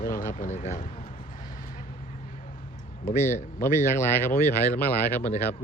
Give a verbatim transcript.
พี่น้องครับบรรยากาศบ่มีบ่มียังหลายครับบ่มีไผมาหลายครับบรรยากาศ